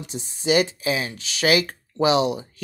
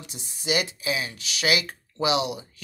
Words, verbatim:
to sit and shake, well,